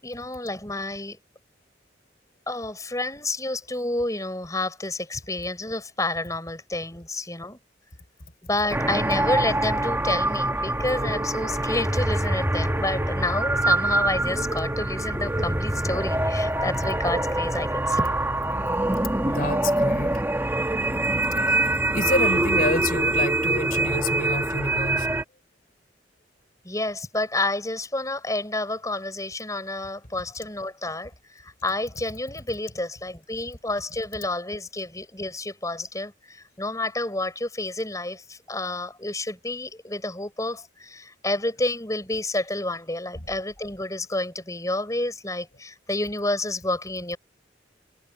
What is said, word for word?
You know, like my uh, friends used to, you know, have this experiences of paranormal things, you know, but I never let them to tell me because I'm so scared to listen at them. But now somehow I just got to listen the complete story. That's why God's grace, I can say. That's great. Is there anything else you would like to introduce me of universe? Yes, but I just want to end our conversation on a positive note that I genuinely believe this. Like being positive will always give you gives you positive. No matter what you face in life, uh, you should be with the hope of everything will be settled one day. Like everything good is going to be your ways. Like the universe is working in your